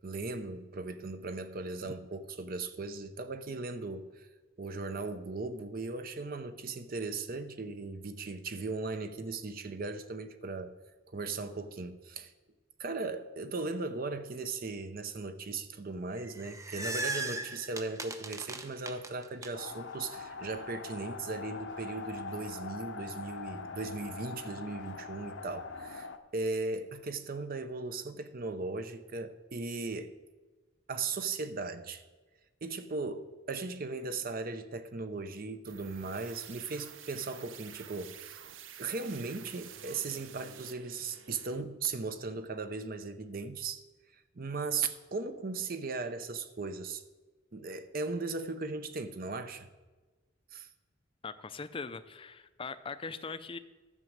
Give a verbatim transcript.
lendo, aproveitando para me atualizar um pouco sobre as coisas. Estava aqui lendo o jornal O Globo e eu achei uma notícia interessante e vi, te, te vi online aqui, decidi te ligar justamente para conversar um pouquinho. Cara, eu tô lendo agora aqui nesse, nessa notícia e tudo mais, né? Porque na verdade a notícia ela é um pouco recente, mas ela trata de assuntos já pertinentes ali do período de dois mil, dois mil e, dois mil e vinte, dois mil e vinte e um e tal. É a questão da evolução tecnológica e a sociedade. E tipo, a gente que vem dessa área de tecnologia e tudo mais, me fez pensar um pouquinho, tipo, realmente esses impactos eles estão se mostrando cada vez mais evidentes, mas como conciliar essas coisas? É é um desafio que a gente tem, tu não acha? Ah, com certeza. A, a questão é que